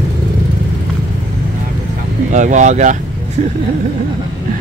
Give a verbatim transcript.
Rồi bò kìa.